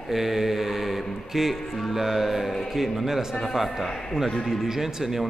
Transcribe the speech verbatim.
eh, che, il, che non era stata fatta una due diligence né un